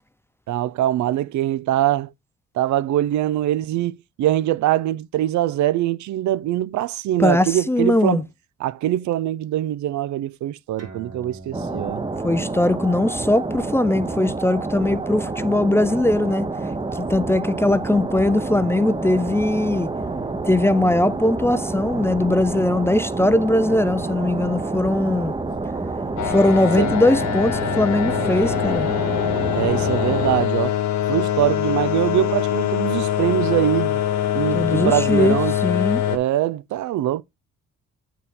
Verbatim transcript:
Dá uma acalmada aqui, a gente tava, tava goleando eles e, e a gente já tava ganhando de três a zero e a gente ainda indo pra cima. Pra Aquele, aquele, cima, Flam- mano. aquele Flamengo de dois mil e dezenove ali foi histórico, eu nunca vou esquecer, ó. Foi histórico não só pro Flamengo, foi histórico também pro futebol brasileiro, né? Que tanto é que aquela campanha do Flamengo teve teve a maior pontuação, né, do Brasileirão, da história do Brasileirão, se eu não me engano, foram foram noventa e dois pontos que o Flamengo fez, cara. É, isso é verdade, ó. Foi histórico demais. Ganhou, ganhou praticamente todos os prêmios aí do, do Todos os títulos, Brasileirão. sim. É, tá louco.